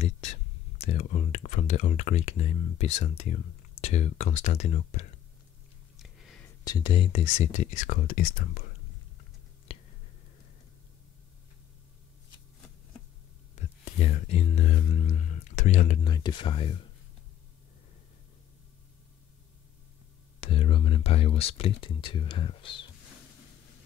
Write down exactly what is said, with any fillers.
split the old, from the Old Greek name Byzantium to Constantinople. Today the city is called Istanbul. But yeah, in um, three hundred ninety-five the Roman Empire was split in two halves.